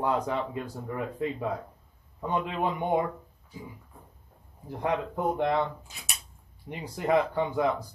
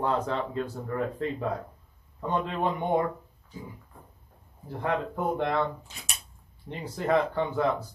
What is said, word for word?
flies out and gives them direct feedback. I'm going to do one more. Just have it pulled down. And you can see how it comes out.